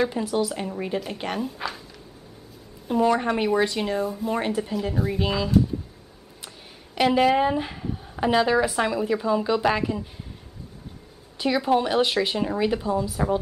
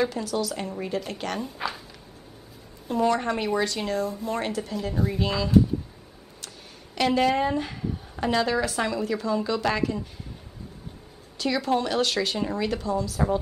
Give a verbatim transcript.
pencils and read it again. More how many words you know, more independent reading. And then another assignment with your poem, go back and to your poem illustration and read the poem several